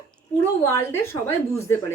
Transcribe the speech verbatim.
পুরো ওয়ার্ল্ডে সবাই বুঝতে পারে।